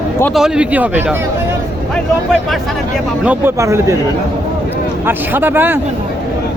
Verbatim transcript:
কত হলে বিক্রি হবে এটা? নব্বই পার হলে দিয়ে দেবেন। আর সাদাটা